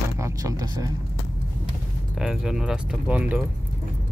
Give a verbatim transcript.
রাস্তায় কাজ চলতেছে, তার জন্য রাস্তা বন্ধ।